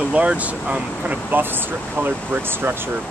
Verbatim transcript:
A large um, kind of buff colored brick structure